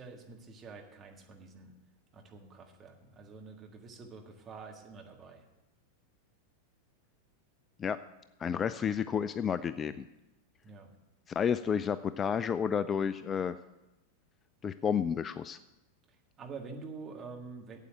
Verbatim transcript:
ist mit Sicherheit keins von diesen Atomkraftwerken. Also eine gewisse Gefahr ist immer dabei. Ja, ein Restrisiko ist immer gegeben. Ja. Sei es durch Sabotage oder durch, äh, durch Bombenbeschuss. Aber wenn du, ähm, wenn,